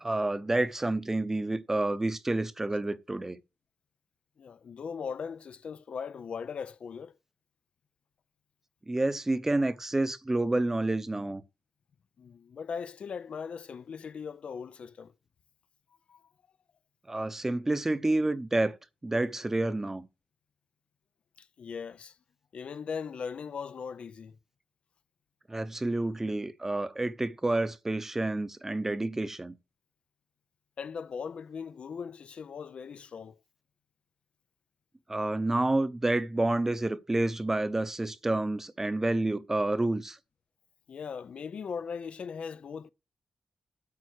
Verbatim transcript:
Uh, that's something we wi- uh, we still struggle with today. Yeah, though modern systems provide wider exposure. Yes, we can access global knowledge now. Mm, but I still admire the simplicity of the old system. Uh, simplicity with depth, that's rare now. Yes, even then, learning was not easy. Absolutely. Uh, it requires patience and dedication. And the bond between Guru and Shishya was very strong. Uh, now that bond is replaced by the systems and value uh, rules. Yeah, maybe modernization has both